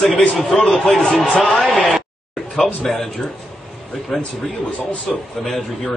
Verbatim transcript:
Second baseman throw to the plate is in time, and Cubs manager Rick Renteria was also the manager here.